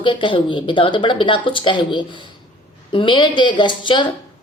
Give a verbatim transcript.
के कहे हुए, विदाउट बड़ा बिना कुछ कहे हुए, मेड ए गेस्चर